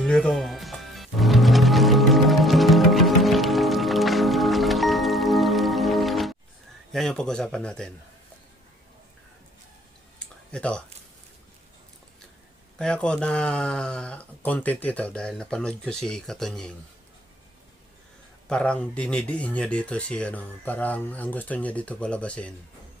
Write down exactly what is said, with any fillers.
레다. Yan yung pag-usapan natin. Ito. Kaya ko na content ito dahil napanood ko si Katonying. Parang dinidiin niya dito si ano, parang ang gusto niya dito palabasin.